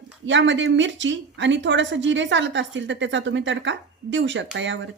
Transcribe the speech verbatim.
यामध्ये मिरची आणि थोडंसं जिरे चालत असतील तर त्याचा तुम्ही तडका देऊ शकता यावरती.